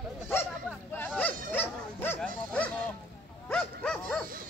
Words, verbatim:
Jangan mau foto.